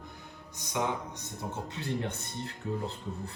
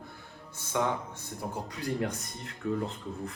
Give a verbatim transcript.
Ça, c'est encore plus immersif que lorsque vous